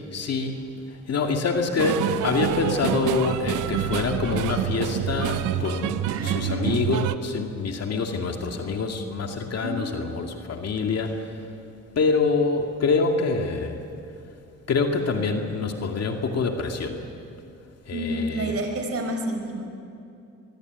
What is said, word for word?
Sí, no, y ¿sabes qué? Había pensado en que fuera como una fiesta con sus amigos, mis amigos y nuestros amigos más cercanos, a lo mejor su familia, pero creo que, creo que también nos pondría un poco de presión. Eh, La idea es que sea más íntimo.